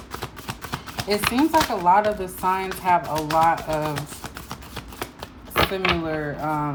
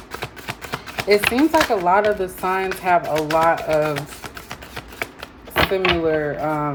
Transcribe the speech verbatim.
It seems like a lot of the signs have a lot of similar um